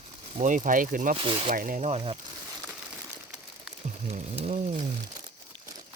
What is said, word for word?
โมยไผ่ขึ้นมาปลูกไว้แน่นอนครับ